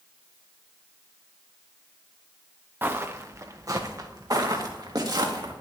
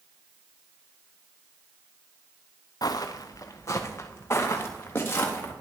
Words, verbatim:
(no speech)